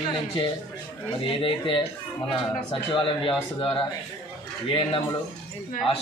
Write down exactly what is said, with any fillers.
నుంచే మరి ఏదైతే మన సచివాలయం వ్యవస్థ ద్వారా ఏఎన్ఎంలు, ఆశా